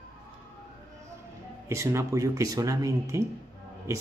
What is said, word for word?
Es un apoyo que solamente